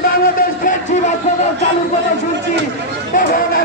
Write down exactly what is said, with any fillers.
বাংলাদেশ চালু কথা শুনছি